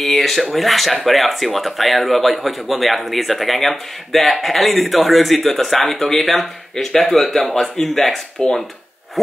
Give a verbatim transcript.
és hogy lássátok a reakciómat a fejemről, vagy hogyha gondoljátok, nézzetek engem, de elindítom a rögzítőt a számítógépen, és betöltöm az index pont